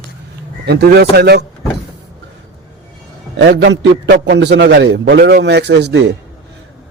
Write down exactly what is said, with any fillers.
Interior চাই লওক, একদম টিপ টপ কণ্ডিশ্যনৰ গাড়ী, বলেৰো মেক্স এইচ ডি।